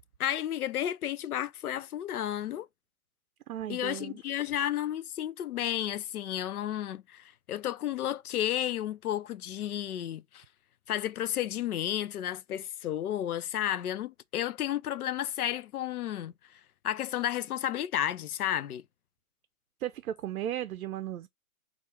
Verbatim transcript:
Aí, amiga, de repente o barco foi afundando. Ai, E hoje em Deus. dia eu já não me sinto bem, assim, eu não. Eu tô com um bloqueio um pouco de fazer procedimento nas pessoas, sabe? Eu não, eu tenho um problema sério com a questão da responsabilidade, sabe? Você fica com medo de manusear?